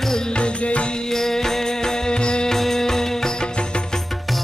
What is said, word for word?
खुल गई है।